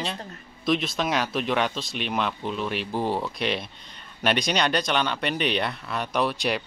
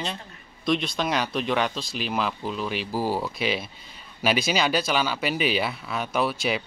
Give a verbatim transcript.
tujuh setengah, tujuh ratus lima puluh ribu. Oke. Nah, di sini ada celana pendek ya, atau C